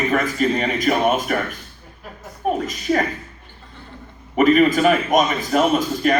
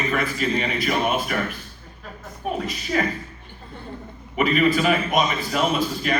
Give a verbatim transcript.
Gretzky in the N H L All-Stars. Holy shit. What are you doing tonight? Oh, I'm in Selma, Saskatchewan.